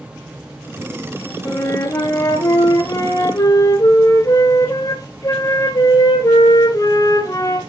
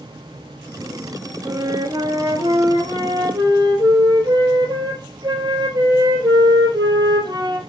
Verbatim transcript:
(no speech)